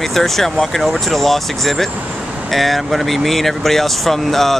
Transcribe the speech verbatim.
Thursday, I'm walking over to the Lost exhibit, and I'm going to be meeting everybody else from uh,